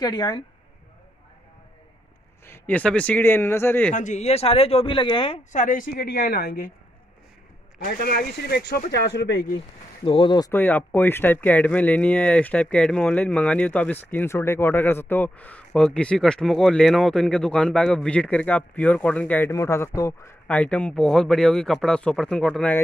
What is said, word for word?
क्या डिजाइन, ये सब इसी के डिजाइन है ना सर? ये हाँ जी, ये सारे जो भी लगे हैं सारे इसी के डिजाइन आएंगे। आइटम आएगी सिर्फ एक सौ पचास रुपए की। देखो दोस्तों, आपको इस टाइप के ऐड में लेनी है या इस टाइप के ऐड में ऑनलाइन मंगानी हो तो आप स्क्रीनशॉट एक ऑर्डर कर सकते हो, और किसी कस्टमर को लेना हो तो इनके दुकान पे आकर विजिट करके आप प्योर कॉटन के आइटम उठा सकते हो। आइटम बहुत बढ़िया होगी, कपड़ा सौ परसेंट कॉटन आएगा।